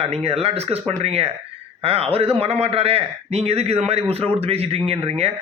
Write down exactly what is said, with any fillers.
நீங்கள் எல்லாம் டிஸ்கஸ் பண்ணுறீங்க, அவர் எதுவும் பண்ண மாட்டாரே, நீங்கள் எதுக்கு இது மாதிரி உசுரை கொடுத்து பேசிகிட்டு இருக்கீங்கன்றீங்க.